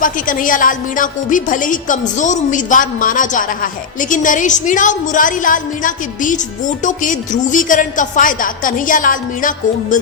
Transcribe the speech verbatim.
बाकी कन्हैयालाल मीणा को भी भले ही कमजोर उम्मीदवार माना जा रहा है, लेकिन नरेश मीणा और मुरारी लाल मीणा के बीच वोटों के ध्रुवीकरण का फायदा कन्हैयालाल मीणा को मिल